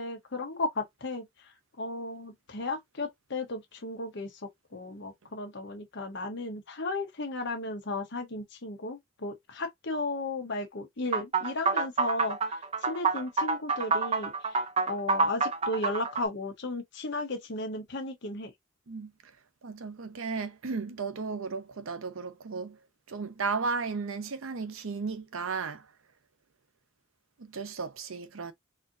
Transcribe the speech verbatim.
네, 그런 거 같아. 어, 대학교 때도 중국에 있었고, 뭐, 그러다 보니까 나는 사회생활 하면서 사귄 친구, 뭐, 학교 말고 일, 일하면서 친해진 친구들이, 어, 아직도 연락하고 좀 친하게 지내는 편이긴 해. 음, 맞아. 그게 너도 그렇고 나도 그렇고 좀 나와 있는 시간이 기니까 어쩔 수 없이 그런